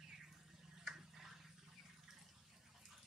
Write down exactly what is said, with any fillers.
(no speech)